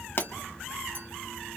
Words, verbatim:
(no speech)